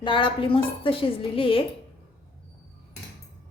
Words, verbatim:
डाळ आपली मस्त शिजलेली आहे.